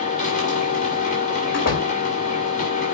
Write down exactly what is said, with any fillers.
(no speech)